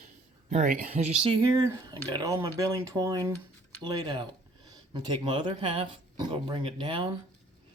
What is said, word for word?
Alright, as you see here, I got all my baling twine laid out. I'm going to take my other half and go bring it down